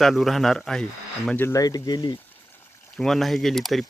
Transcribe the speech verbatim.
चालू राहणार आहे. म्हणजे लाईट गेली किंवा नाही गेली तरी